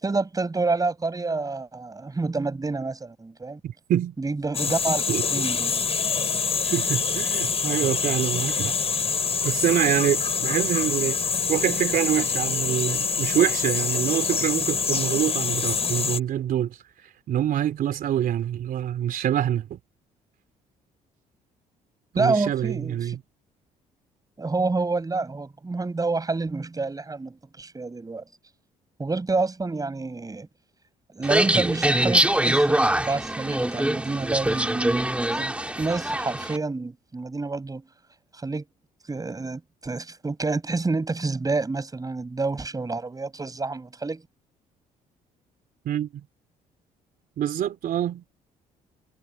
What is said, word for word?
تقدر تقول عليها قرية متمدنة مثلا، فاهم؟ بيبقى بجمع الأصليين دول. ايوه فعلا معاك حق. بس انا يعني بحس ان واخد فكره انا وحشه عن ال... مش وحشه يعني، اللي هو فكره ممكن تكون مغلوطه عن بتوع الكومباوندات دول، ان هم هاي كلاس قوي يعني، اللي هو مش شبهنا او لا مش هو شبهي في في يعني. هو هو لا هو الكوماند ده هو حل المشكلة اللي احنا بنتناقش فيها دلوقتي. وغير كده أصلا يعني لو Thank انت you مش and حابب enjoy تعيش your في القطاع ride. السريع بتاع Okay, المدينة ده dispatch engine ride. والناس حرفيا في المدينة برضو خليك ت- ت- كان تحس ان انت في سباق مثلا، الدوشة والعربيات والزحمة بتخليك. مم. بالظبط اه.